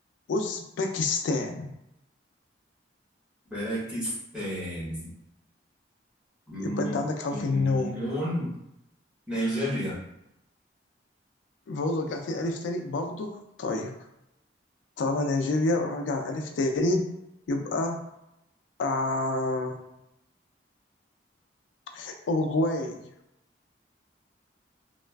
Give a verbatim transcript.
أوزبكستان. باكستان. يبقى أنت عندك حرف النون. نون. نيجيريا. برضه رجع في ألف تاني برضه. طيب طالما نيجيريا ورجع ألف تاني يبقى آه... أوروغواي.